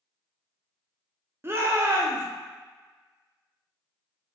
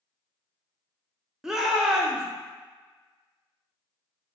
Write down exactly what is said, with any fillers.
Live!